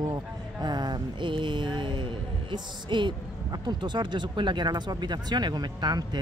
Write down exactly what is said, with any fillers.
eh, e, e, e appunto sorge su quella che era la sua abitazione, come tante